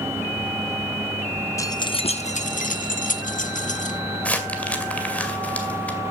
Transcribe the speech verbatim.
(no speech)